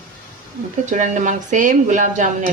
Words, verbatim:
ఇంకా చూడండి మనకు సేమ్ గులాబ్ జామున్